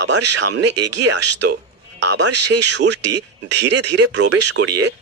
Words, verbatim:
আবার সামনে এগিয়ে আসত। আবার সেই সুরটি ধীরে ধীরে প্রবেশ করিয়ে